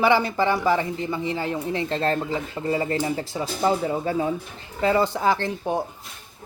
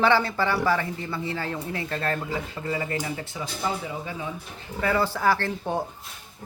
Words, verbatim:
Maraming paraan para hindi manghina yung inahin, kagaya paglalagay ng dextrose powder o ganon. Pero sa akin po,